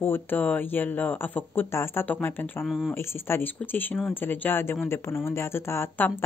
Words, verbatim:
început el a făcut asta tocmai pentru a nu exista discuții și nu înțelegea de unde până unde atâta tam